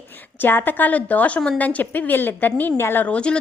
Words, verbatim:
జాతకాలు దోషం ఉందని చెప్పి వీళ్ళిద్దరిని నెల రోజులు